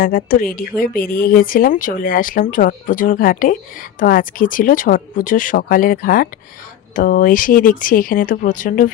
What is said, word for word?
নাগাদ তো রেডি হয়ে বেরিয়ে গেছিলাম, চলে আসলাম ছট পুজোর ঘাটে। তো আজকে ছিল ছট পুজোর সকালের ঘাট। তো এসেই দেখছি এখানে তো প্রচণ্ড